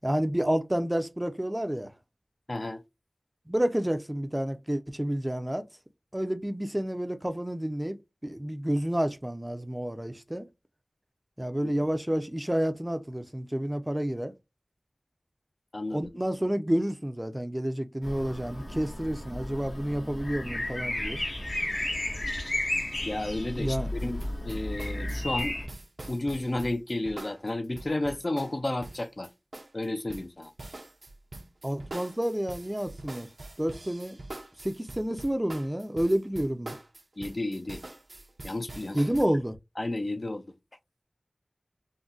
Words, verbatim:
Yani bir alttan ders bırakıyorlar ya. Aha. Bırakacaksın bir tane geçebileceğin rahat. Öyle bir, bir sene böyle kafanı dinleyip bir, bir gözünü açman lazım o ara işte. Ya böyle yavaş yavaş iş hayatına atılırsın. Cebine para girer. Anladım. Ondan sonra görürsün zaten gelecekte ne olacağını. Bir kestirirsin. Acaba bunu yapabiliyor muyum falan diye. Ya öyle de işte Ya benim eee, şu an ucu ucuna denk geliyor zaten. Hani bitiremezsem okuldan atacaklar. Öyle söyleyeyim sana. atmazlar ya. Niye atsınlar? Dört sene, sekiz senesi var onun ya. Öyle biliyorum ben. Yedi yedi. Yanlış biliyorum. Yedi mi oldu? Aynen yedi oldu.